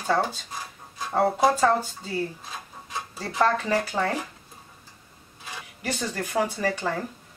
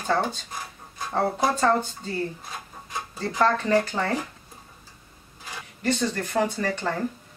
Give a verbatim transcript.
out. I will cut out the the back neckline. This is the front neckline.